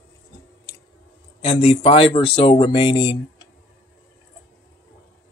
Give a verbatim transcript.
And the five or so remaining